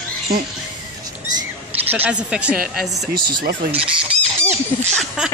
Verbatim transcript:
Mm. But as affectionate as... This is lovely.